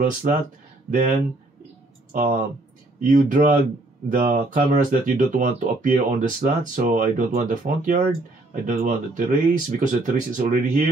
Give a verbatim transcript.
slot, then uh, you drag the cameras that you don't want to appear on the slot. So I don't want the front yard, I don't want the terrace because the terrace is already here.